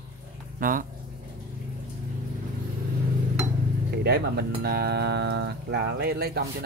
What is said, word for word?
Đó. Thì để mà mình uh, là lấy lấy công cho